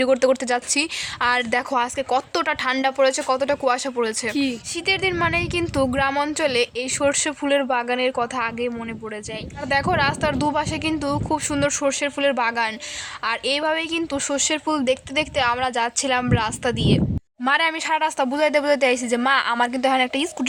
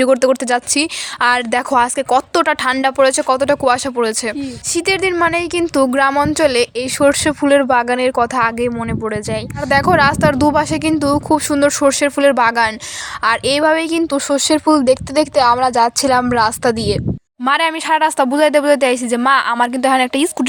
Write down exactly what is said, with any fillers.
করতে করতে যাচ্ছি। আর দেখো আজকে কতটা ঠান্ডা পড়েছে, কতটা কুয়াশা পড়েছে। শীতের দিন মানেই কিন্তু গ্রাম অঞ্চলে এই সর্ষে ফুলের বাগানের কথা আগে মনে পড়ে যায়। আর দেখো রাস্তার দুপাশে কিন্তু খুব সুন্দর সর্ষের ফুলের বাগান। আর এইভাবেই কিন্তু সর্ষের ফুল দেখতে দেখতে আমরা যাচ্ছিলাম রাস্তা দিয়ে। মারে আমি সারা রাস্তা বুঝাইতে বুঝাইতে আইছি যে মা আমার কিন্তু এখানে একটা স্কুটি